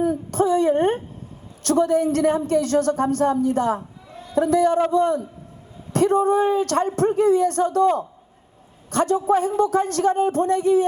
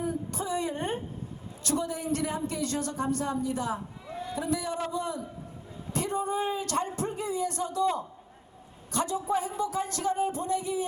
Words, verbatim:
토요일 주거대행진에 함께해 주셔서 감사합니다. 그런데 여러분, 피로를 잘 풀기 위해서도 가족과 행복한 시간을 보내기 위해